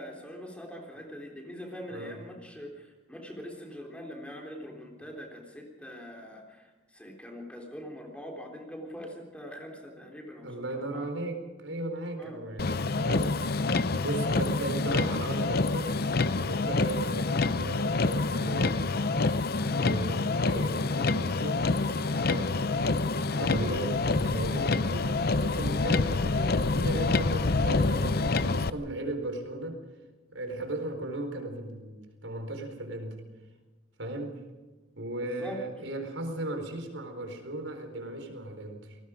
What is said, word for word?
ثواني بس اقطعك في الحته دي. دي ميزه فيها من ايام ماتش ماتش باريس سان جيرمان لما هي عملت رومونتادا كانت ستة، كانوا كسبانهم أربعة وبعدين جابوا فيها ستة خمسة تقريبا. الله ينور عليك. ايوه معاك. حدثنا كلهم كانوا في تمنتاشر في الانتر، فاهم؟ وهي الحظ ما مشيش مع برشلونة قد ما مشي مع الانتر.